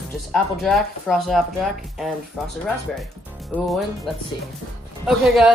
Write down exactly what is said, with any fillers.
just Applejack, Frosted Applejack, and Frosted Raspberry. Ooh, and let's see. Okay, guys.